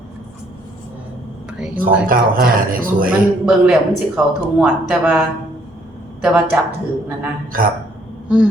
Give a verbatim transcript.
สองเก้าห้าเนี่ยสวยมันเบิ่งแล้วมันสิเข้าทุกงวดแต่ว่าแต่ว่าจับถือนั่นนะครับอืม